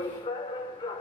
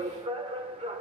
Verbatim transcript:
(no speech)